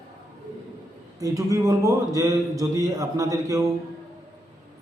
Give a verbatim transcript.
এইটুকুই বলবো যে যদি আপনাদের কেউ